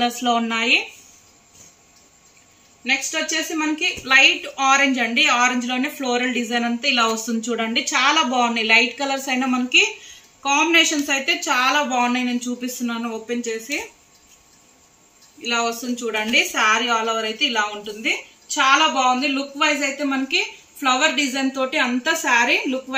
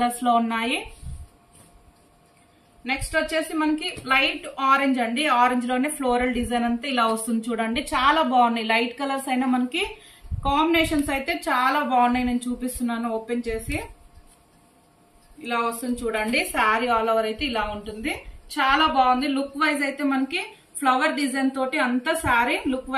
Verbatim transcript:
Colours లో ఉన్నాయి. Next వచ్చేసి మనకి లైట్ ఆరెంజ్ అండి. ఆరెంజ్ లోనే ఫ్లోరల్ డిజైన్ అంతా ఇలా వస్తుంది చూడండి. చాలా బాగున్నాయి. లైట్ కలర్స్ అయినా మనకి కాంబినేషన్స్ అయితే చాలా బాగున్నాయి. నేను చూపిస్తున్నాను ఓపెన్ చేసి. ఇలా వస్తుంది చూడండి. శారీ ఆల్ ఓవర్ అయితే ఇలా ఉంటుంది. చాలా బాగుంది. లుక్ వైజ్ అయితే మనకి ఫ్లవర్ డిజైన్ తోటి అంతా శారీ లుక్